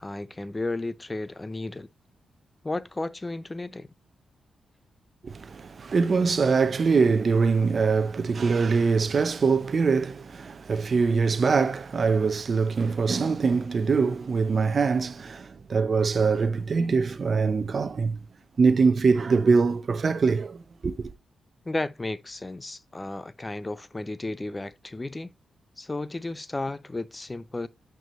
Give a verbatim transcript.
I can barely thread a needle. What got you into knitting? It was uh, actually during a particularly stressful period. A few years back, I was looking for something to do with my hands that was uh, repetitive and calming. Knitting fit the bill perfectly. That makes sense. Uh, a kind of meditative activity. So, did you start with simple